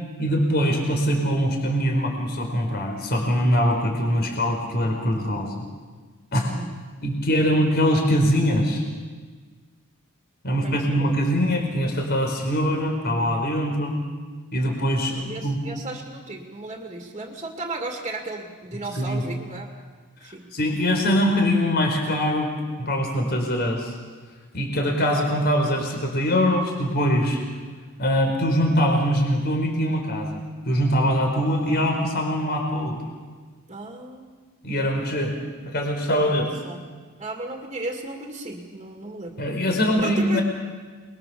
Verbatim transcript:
e depois passei para uns que a minha irmã começou a comprar, só que eu andava com aquilo na escola, porque aquilo era cor-de-rosa. E que eram aquelas casinhas. É uma espécie de uma casinha que tinha a estátua da senhora, estava lá dentro, e depois. Esse, esse acho que não tive, não me lembro disso. Lembro só de Tamagotchi, que era aquele dinossauro, não é? Sim, e este era um bocadinho mais caro, comprava-se na Toys R Us. E cada casa compravas era cinquenta euros, depois uh, tu juntavas, mas a tua amiga tinha uma casa, tu juntavas à tua e ela passava de um lado para o outro. Ah. E era muito giro, a casa gostava desse. Ah, mas não conheço, esse não conheci, não, não me lembro. É, esse era um bocadinho,